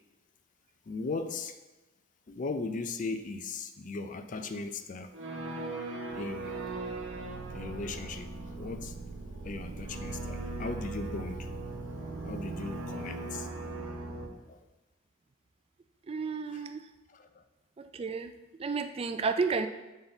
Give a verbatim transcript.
What what would you say is your attachment style in a relationship? What are your attachment style? How did you bond? How did you connect? Mm, okay, let me think. I think I